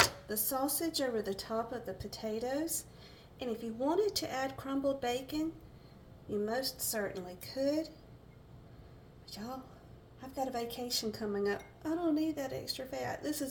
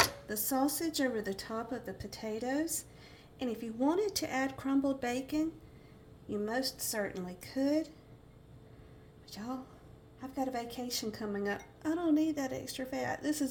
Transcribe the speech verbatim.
the sausage over the top of the potatoes. And if you wanted to add crumbled bacon, you most certainly could. But y'all, I've got a vacation coming up. I don't need that extra fat. This is